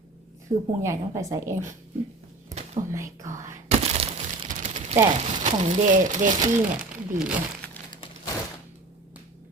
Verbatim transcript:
คือพุงใหญ่ต้องใส่ไซส์ เอ็ม โอ้ my god แต่ของเดซี่เนี่ยดี